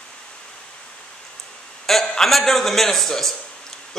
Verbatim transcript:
I'm not done with the ministers.